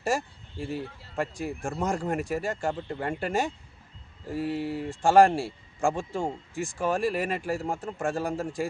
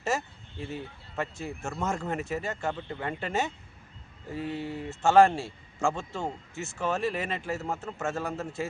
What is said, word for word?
అంటే ఇది పచ్చి దుర్మార్గమైన చర్య. కాబట్టి వెంటనే ఈ స్థలాన్ని ప్రభుత్వం తీసుకోవాలి, లేనట్లయితే మాత్రం ప్రజలందరినీ